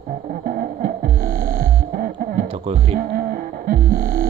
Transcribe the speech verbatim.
Такой хрип.